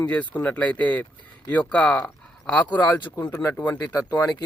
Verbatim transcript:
చేసుకున్నట్లయితే ఈ యొక్క ఆకు రాల్చుకుంటున్నటువంటి తత్వానికి